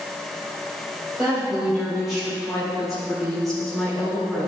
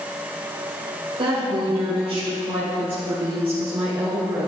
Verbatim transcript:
That million average for five points per lead is my elbow growth.